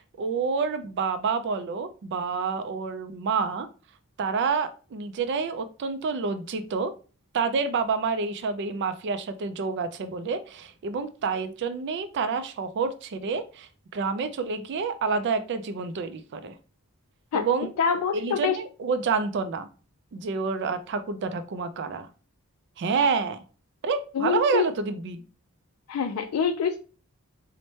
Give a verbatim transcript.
ওর বাবা বলো বা ওর মা, তারা নিজেরাই অত্যন্ত লজ্জিত তাদের বাবা মার এইসব এই মাফিয়ার সাথে যোগ আছে বলে, এবং তাই জন্যেই তারা শহর ছেড়ে গ্রামে চলে গিয়ে আলাদা একটা জীবন তৈরি করে। হ্যাঁ, এবং এটা অবশ্য এই জন্য বেশ। ও জানতো না যে ওর আহ, ঠাকুরদা ঠাকুমা কারা। হ্যাঁ, আরে ভালো এই হয়ে গেল তো দিব্যি। হ্যাঁ হ্যাঁ, এই